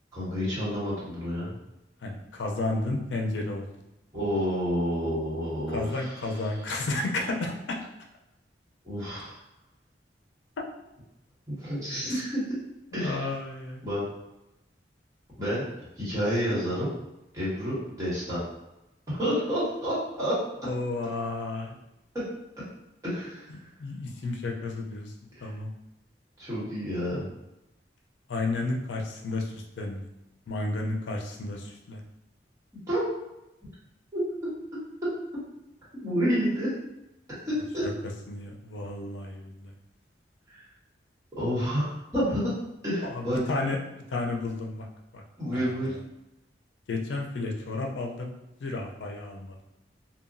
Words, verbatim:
Kanka hiç anlamadım bunu ya. Hani kazandın tencere oldu. Of. Kazak kazak kazak. Uf. Ay. Bak ben hikaye yazarım. Ebru Destan. Vay. İ- İsim şakası diyorsun. Tamam. Çok iyi ya. Aynanın karşısında süslenme. Manganın karşısında süslen. Bu iyiydi. Şakasını ya. Vallahi billahi. Of. Aa, bir Bak tane bir tane buldum bak bak buyur buyur. merak et. Geçen file çorap aldım. Zürafayı almadım.